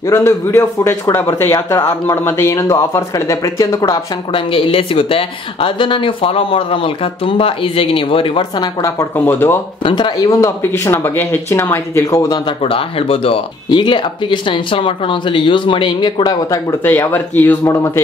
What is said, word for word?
ಇವರೊಂದು video footage ಕೂಡ ಬರುತ್ತೆ, ಯಾವ ತರ ಅರ್ನ್ ಮಾಡೋದು ಮತ್ತೆ ಏನೊಂದು ಆಫರ್ಸ್ ಗಳಿದೆ ಪ್ರತಿಯೊಂದು ಕೂಡ ಆಪ್ಷನ್ ಕೂಡ ನಿಮಗೆ ಇಲ್ಲೇ ಸಿಗುತ್ತೆ. ಅದನ್ನ ನೀವು ಫಾಲೋ ಮಾಡೋದ್ರ ಮೂಲಕ ತುಂಬಾ ಈಸಿಯಾಗಿ ನೀವು ರಿವಾರ್ಡ್ಸ್ ಅನ್ನ ಕೂಡ ಪಡ್ಕೊಬಹುದು. ನಂತರ ಈ ಒಂದು ಅಪ್ಲಿಕೇಶನ್ ಬಗ್ಗೆ ಹೆಚ್ಚಿನ ಮಾಹಿತಿ ತಿಳ್ಕೋಬಹುದು ಅಂತ ಕೂಡ ಹೇಳ್ಬೋದು. ಈಗಲೇ ಅಪ್ಲಿಕೇಶನ್ ಇನ್ಸ್ಟಾಲ್ ಮಾಡ್ಕೊಂಡು ಒಂದ್ಸಲಿ ಯೂಸ್ ಮಾಡಿ, ಹಿಂಗೆ ಕೂಡ ಗೊತ್ತಾಗ್ಬಿಡುತ್ತೆ ಯಾವ ರೀತಿ ಯೂಸ್ ಮಾಡೋದು ಮತ್ತೆ